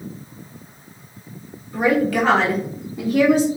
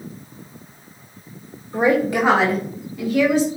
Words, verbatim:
Great God! And here was